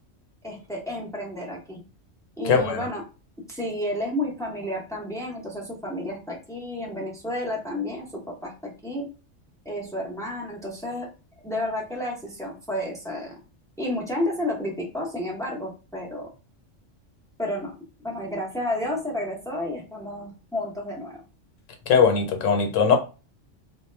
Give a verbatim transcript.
este, emprender aquí. Qué Y bueno. bueno, sí, él es muy familiar también, entonces su familia está aquí, en Venezuela también, su papá está aquí, eh, su hermana, entonces de verdad que la decisión fue esa. Y mucha gente se lo criticó, sin embargo, pero, pero no. Bueno, y gracias a Dios se regresó y estamos juntos de nuevo. Qué bonito, qué bonito. No,